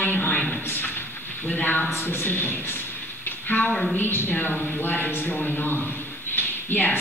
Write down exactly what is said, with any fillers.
items without specifics. How are we to know what is going on? Yes,